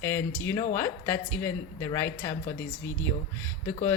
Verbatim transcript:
And you know what, that's even the right time for this video, because